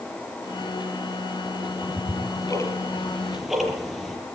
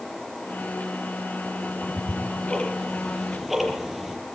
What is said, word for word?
(no speech)